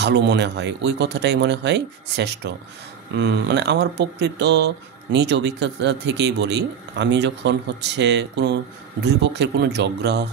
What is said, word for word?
ভালো মনে হয়, ওই কথাটাই মনে হয় শ্রেষ্ঠ। মানে আমার প্রকৃত নিজ অভিজ্ঞতা থেকেই বলি, আমি যখন হচ্ছে কোনো দুই পক্ষের কোনো ঝগড়া